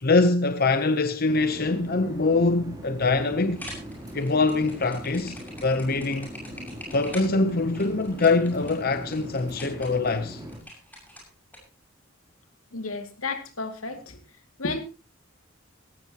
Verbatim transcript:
less a final destination and more a dynamic, evolving practice where meaning, purpose, and fulfillment guide our actions and shape our lives. Yes, that's perfect. When